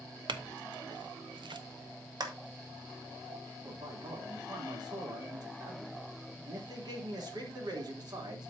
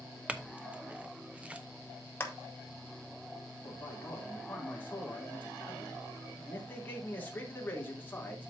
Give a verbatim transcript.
Oh, by God, I'm upon my sword. And if they gave me a scrape of the razor besides,